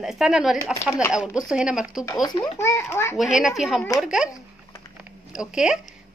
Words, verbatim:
استنى نوريه لاصحابنا الاول. بصوا هنا مكتوب اوزمو وهنا في همبرجر. اوكي